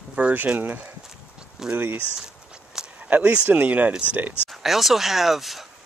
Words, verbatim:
version released, at least in the United States. I also have